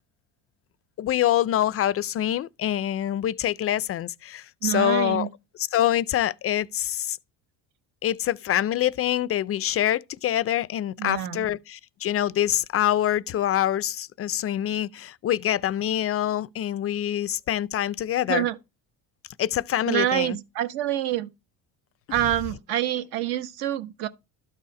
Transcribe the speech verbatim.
we all know how to swim and we take lessons. So Nice. so it's a it's it's a family thing that we share together, and Yeah. after you know this hour two hours uh, swimming, we get a meal and we spend time together. It's a family Nice. thing. Actually, um, I I used to go